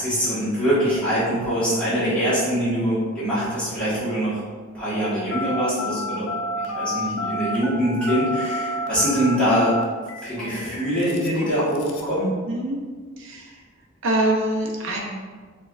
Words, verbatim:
Was ist so ein wirklich alten Post, einer der ersten, den du gemacht hast, vielleicht wo du noch ein paar Jahre jünger warst oder so, oder ich weiß nicht, in der Jugend, Kind. Was sind denn da für Gefühle, die dir da hochkommen? Mhm. Ähm,